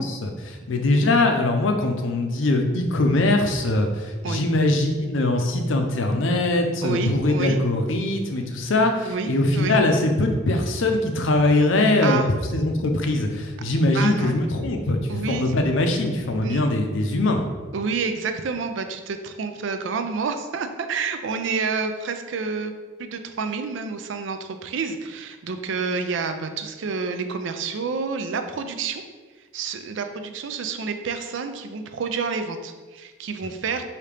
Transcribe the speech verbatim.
Mais déjà, alors moi, quand on me dit, heu, e-commerce, heu, Oui. j'imagine un site internet, heu, Oui, bourré oui. d'algorithmes et tout ça Oui, et au oui. final, assez peu de personnes qui travailleraient, heu, Ah. pour ces entreprises. J'imagine que je me Ah trompe, tu ah. formes Oui. pas des machines, tu formes bien des des humains? Oui, exactement, bah, tu te trompes, heu, grandement. On est, heu, presque, heu, plus de trois mille même au sein de l'entreprise. Donc, heu, il y a, bah, tout ce que les commerciaux, la production. Ce la production, ce sont les personnes qui vont produire les ventes, qui vont faire